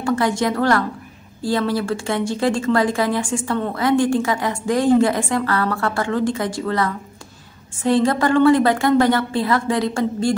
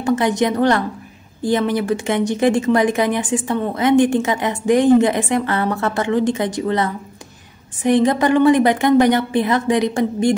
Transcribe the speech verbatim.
pengkajian ulang. Ia menyebutkan jika dikembalikannya sistem U N di tingkat S D hingga S M A, maka perlu dikaji ulang. Sehingga perlu melibatkan banyak pihak dari bidang